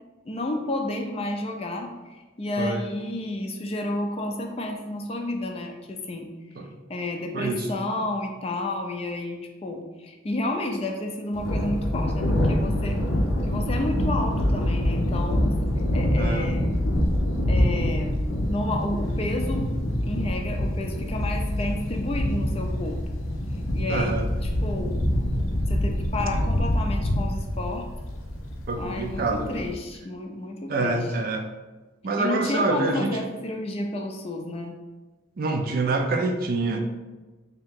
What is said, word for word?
não poder mais jogar, e Pois, aí isso gerou consequências na sua vida, né? Que assim, é, foi isso. depressão e tal, e aí, tipo, e realmente deve ter sido uma coisa muito forte, né? Porque você, porque você é muito alto também, né? Então, É, é, é, é, normal, o peso, em regra, o peso fica mais bem distribuído no seu corpo. E aí, é, tipo, você teve que parar completamente com os esportes. foi Ai, muito complicado. triste, muito, muito É, triste. é. Mas E não agora você tinha vai como ver, a fazer gente essa cirurgia pelo SUS, né? não tinha, na época nem tinha.